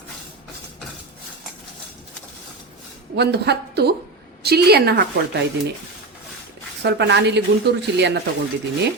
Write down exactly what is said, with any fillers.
ಒಂದು ಹತ್ತು ಚಿಲ್ಲಿಯನ್ನು ಹಾಕ್ಕೊಳ್ತಾ ಇದ್ದೀನಿ. ಸ್ವಲ್ಪ ನಾನಿಲ್ಲಿ ಗುಂಟೂರು ಚಿಲ್ಲಿಯನ್ನು ತಗೊಂಡಿದ್ದೀನಿ.